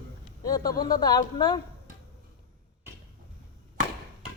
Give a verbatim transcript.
এ তপন দাদা আউট না?